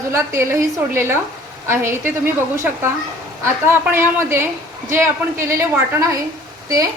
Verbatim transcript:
बाजूला तेलही सोडलेलं आहे, इथे तुम्ही बघू शकता। आता आपण यामध्ये जे आपण केलेले वाटण आहे ते